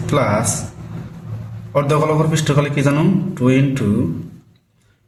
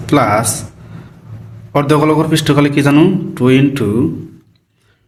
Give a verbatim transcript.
plus অর্ধগোলকের পৃষ্ঠকালে কি জানো two into